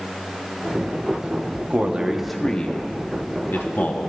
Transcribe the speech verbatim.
Corollary three. It falls.